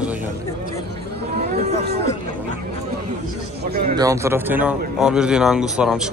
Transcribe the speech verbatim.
Bir yan tarafta yine A bir deyən anguslarım çıxıb.